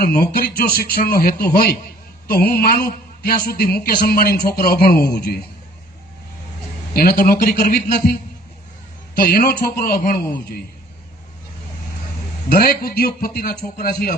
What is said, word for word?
નોકરી જો શિક્ષણનો હેતુ હોય તો હું માનું ત્યાં સુધી મુકેશ અંબાણીનો છોકરો અભણ હોવો જોઈએ. એને તો નોકરી કરવી જ નથી, તો એનો છોકરો અભણ હોવો જોઈએ. દરેક ઉદ્યોગપતિના છોકરા છે